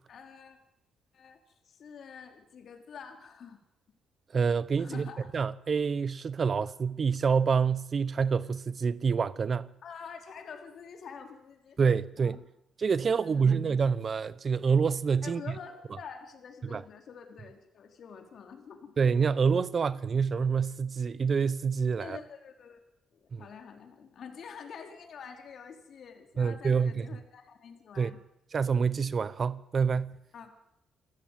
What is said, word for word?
嗯，是几个字啊？嗯，我给你几个选项：A. 施特劳斯，B. 肖邦，C. 柴可夫斯基，D. 瓦格纳。啊，柴可夫斯基，柴可夫斯基。对对，这个天鹅湖不是那个叫什么？这个俄罗斯的经典，哎俄罗是吧？是的，是的，是的，对吧？是的，说的对，是是我错了。对，你看俄罗斯的话，肯定什么什么司机，一堆司机来了。对对对对对对，好嗯嘞，好嘞，好嘞。啊，今天很开心跟你玩这个游戏，希望嗯，对，下次有机会我很开心。再和你一起对，玩。下次我们会继续玩。好，拜拜。好。